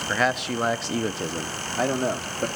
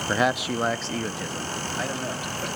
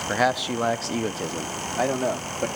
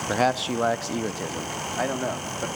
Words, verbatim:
Perhaps she lacks egotism. I don't know.